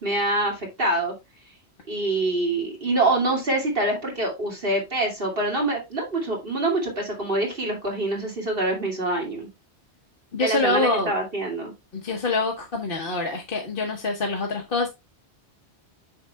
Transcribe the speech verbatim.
me ha afectado. Y, y no, no sé si tal vez porque usé peso, pero no, me, no, mucho, no mucho peso, como diez kilos cogí, no sé si eso tal vez me hizo daño. Yo De la solo semana que estaba hago, haciendo. yo solo hago caminadora. Es que yo no sé hacer las otras cosas